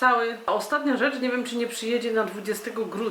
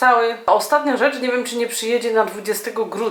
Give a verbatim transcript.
cały. Ostatnia rzecz, nie wiem czy nie przyjedzie na dwudziestego grudnia.